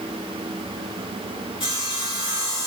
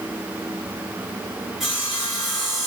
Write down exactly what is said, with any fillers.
(no speech)